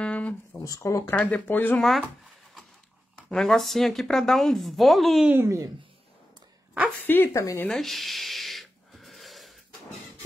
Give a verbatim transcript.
Vamos colocar depois uma, um negocinho aqui pra dar um volume. A fita, meninas.